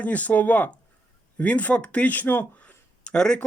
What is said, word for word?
слова. Він фактично рекламує